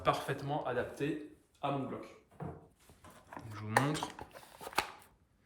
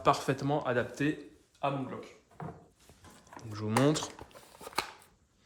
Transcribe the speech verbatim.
parfaitement adapté à mon bloc. Donc, je vous montre.